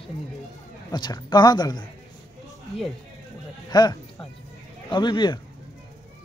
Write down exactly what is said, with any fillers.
अच्छा, कहाँ दर्द है? ये है, अभी भी है?